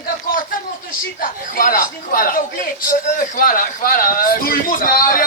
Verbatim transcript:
Koca, no to šita. Hvala, hvala. Hvala, hvala. Stój mu na